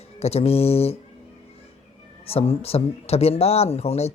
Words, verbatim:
ก็จะมีสำสำทะเบียนบ้านของนาย